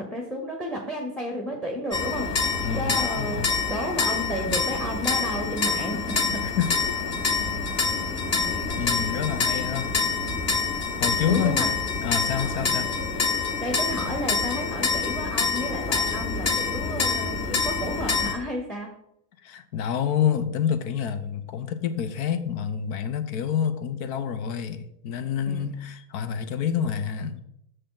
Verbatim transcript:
Thực ra xuống đó cái gặp mấy anh sale thì mới tuyển được đúng không? Chứ đố mà ông tìm được cái ông đó đâu trên mạng. Ừ, rất là hay ha. Hồi trước á, à, sao sao sao? Đây tính hỏi là sao thấy hỏi kỹ quá, ông với lại bạn ông là kiểu có phù hợp hả hay sao? Đâu, tính tôi kiểu như là cũng thích giúp người khác, mà bạn đó kiểu cũng chơi lâu rồi nên, Ừ. nên hỏi vậy cho biết đó mà.